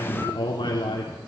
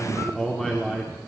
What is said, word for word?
all my life.